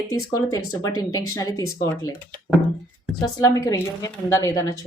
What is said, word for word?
తీసుకోవాలో తెలుసు, but intentionally తీసుకోవట్లేదు. సో అసలు మీకు రీయూనియన్ ఉందా లేదా నచ్చు